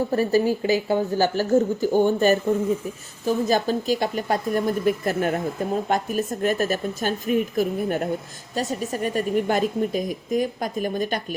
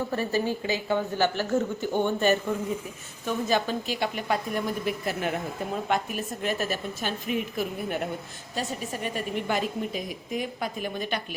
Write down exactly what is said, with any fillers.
तोपर्यंत मी इकडे एका बाजूला आपला घरगुती ओव्हन तयार करून घेते. तो म्हणजे आपण केक आपल्या पातेल्यामध्ये बेक करणार आहोत, त्यामुळे पातेलं सगळ्यात आधी आपण छान फ्री हीट करून घेणार आहोत. त्यासाठी सगळ्यात आधी मी बारीक मीठ आहे ते पातेल्यामध्ये टाकले.